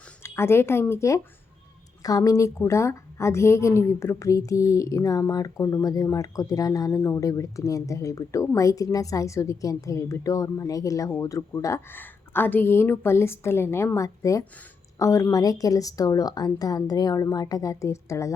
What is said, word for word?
ಅದೇ ಟೈಮಿಗೆ ಕಾಮಿನಿ ಕೂಡ ಅದು ಹೇಗೆ ನೀವಿಬ್ಬರು ಪ್ರೀತಿನ ಮಾಡಿಕೊಂಡು ಮದುವೆ ಮಾಡ್ಕೋತೀರಾ, ನಾನು ನೋಡೇ ಬಿಡ್ತೀನಿ ಅಂತ ಹೇಳಿಬಿಟ್ಟು ಮೈತ್ರಿನ ಸಾಯಿಸೋದಕ್ಕೆ ಅಂತ ಹೇಳಿಬಿಟ್ಟು ಅವ್ರ ಮನೆಗೆಲ್ಲ ಹೋದರೂ ಕೂಡ ಅದು ಏನು ಫಲಿಸ್ದಲೇ ಮತ್ತೆ ಅವ್ರ ಮನೆ ಕೆಲಸದವಳು ಅಂತ ಅಂದರೆ ಅವಳು ಮಾಟಗಾತಿ ಇರ್ತಾಳಲ್ಲ